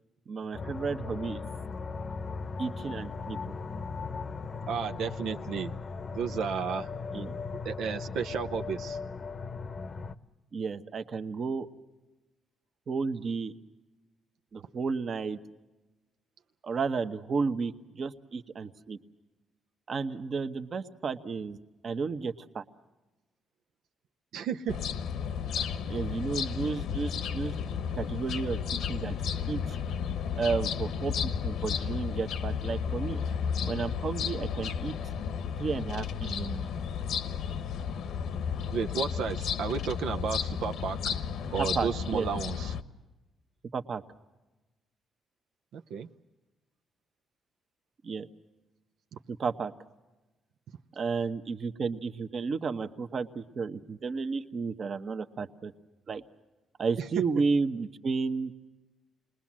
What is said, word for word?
But my favorite hobby is eating and sleeping. Ah, definitely. Those are In uh, uh, special hobbies. yes, I can go whole day, the whole night, or rather the whole week, just eat and sleep. And the, the best part is I don't get fat. Yes, you know those those those category of people that eat uh, for four people but they don't get fat. Like for me, when I'm hungry, I can eat three and a half kilos. Wait, what size? Are we talking about super pack or Super those yes, smaller ones? super pack. Okay. Yes, super pack. And if you can if you can look at my profile picture, it will definitely show you that I'm not a fat person. Like I still weigh between